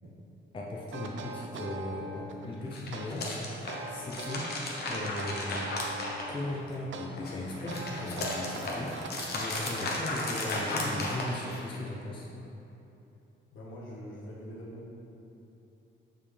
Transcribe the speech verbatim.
apporter une petite, heu, un une petite nuance, c'est que, hem, pour autant que des experts, on va en discuter, ne seraient pas défavorables aux émissions. Qu'est-ce que tu en penses? Bah, moi, je je valide les deux.